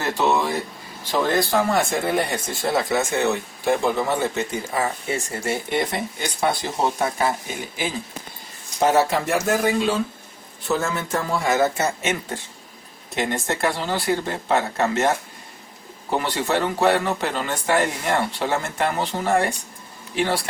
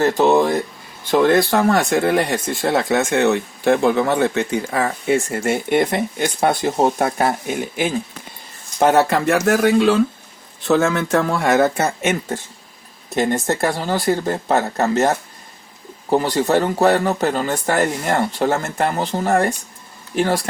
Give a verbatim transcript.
De todo, sobre esto vamos a hacer el ejercicio de la clase de hoy. Entonces volvemos a repetir: A, S, D, F, espacio J, K, L, N. Para cambiar de renglón solamente vamos a dar acá Enter, que en este caso nos sirve para cambiar como si fuera un cuaderno, pero no está delineado. Solamente damos una vez y nos